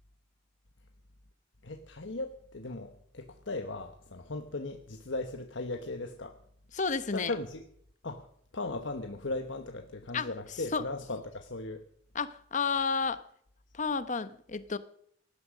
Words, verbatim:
え、タイヤってでも、え、答えは、その本当に実在するタイヤ系ですか？そうですた、多分ね。じ、あ、パンはパンでもフライパンとかっていう感じじゃあ、なくて、フランそ、スパンとかそういう。あ、あー、パンはパン。えっと、